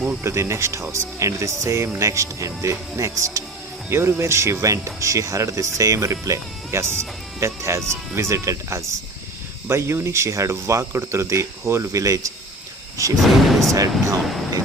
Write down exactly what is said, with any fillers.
moved to the next house, and the same next and the next. Everywhere she went, she heard the same reply, yes, death has visited us. By evening she had walked through the whole village. She finally sat down. A